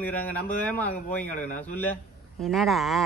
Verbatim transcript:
நம்ம வேமா அங்க போயிங்க சொல்லு என்னடா